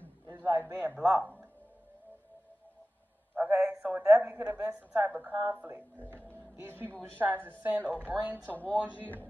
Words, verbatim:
It's like being blocked. Okay, so it definitely could have been some type of conflict. These people was trying to send or bring towards you